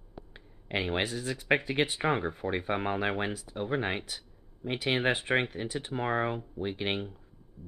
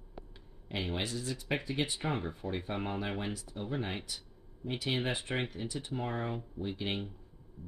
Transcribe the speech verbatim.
Anyways, it's expected to get stronger. forty-five mile an hour winds overnight. Maintain that strength into tomorrow, weakening